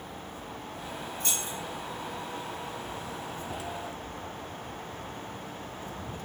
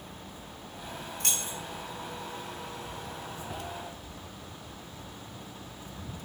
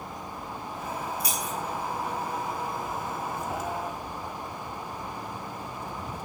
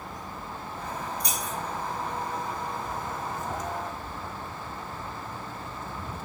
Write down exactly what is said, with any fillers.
(no speech)